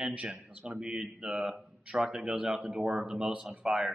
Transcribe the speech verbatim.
engine. It's going to be the truck that goes out the door the most on fire.